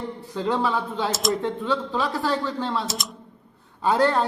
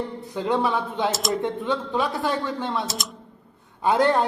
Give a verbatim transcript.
सगळं मला तुझं ऐकू येते, तुझं तुला कसं ऐकू येत नाही माझं? अरे